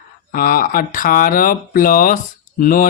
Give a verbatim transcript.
अठारह प्लस नौ